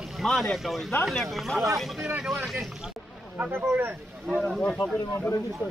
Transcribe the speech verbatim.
माल है कोई दाल ले कोई माल